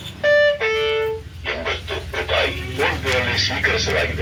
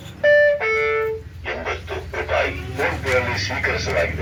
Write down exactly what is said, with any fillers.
ಎಂಬತ್ತು ರೂಪಾಯಿ phone pay ಅಲ್ಲಿ ಸ್ವೀಕರಿಸಲಾಗಿದೆ.